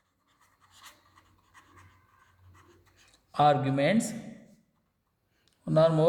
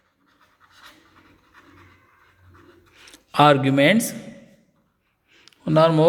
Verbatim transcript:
arguments. One or more